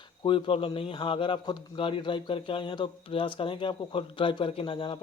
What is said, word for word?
कोई प्रॉब्लम नहीं है। हाँ, अगर आप खुद गाड़ी ड्राइव करके आए हैं तो प्रयास करें कि आपको खुद ड्राइव करके ना जाना पड़े।